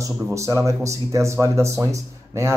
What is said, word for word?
sobre você, ela vai conseguir ter as validações, né,